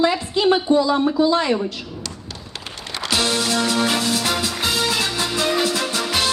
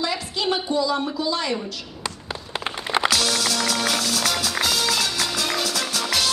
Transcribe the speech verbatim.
Лепський Микола Миколайович.